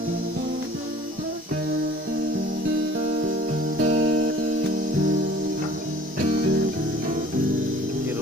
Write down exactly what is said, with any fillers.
(no speech)